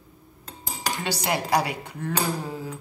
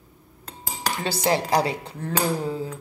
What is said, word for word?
le sel avec le